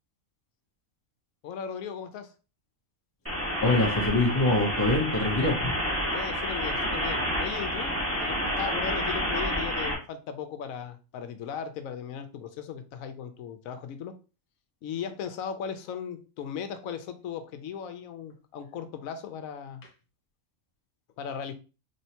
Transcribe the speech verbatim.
Hola Rodrigo, ¿cómo estás? Hola José Luis, ¿cómo vamos? ¿Todo bien? ¿Todo tranquilo? Todo súper bien, súper bien. Oye, ¿y tú? Te- me estaba acordando aquí el otro día que ya te falta poco para, para titularte, para terminar tu proceso, que estás ahí con tu trabajo título. ¿Y has pensado cuáles son tus metas, cuáles son tus objetivos ahí a un, a un corto plazo para, para realizar?